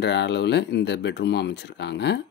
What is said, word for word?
அளவில் இந்த பெட்ரூம் அமைச்சிருக்காங்க.